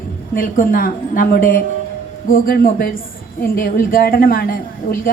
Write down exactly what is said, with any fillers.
നിൽക്കുന്ന നമ്മുടെ ഗൂഗിൾ മൊബൈൽസിൻ്റെ ഉദ്ഘാടനമാണ് ഉദ്ഘാ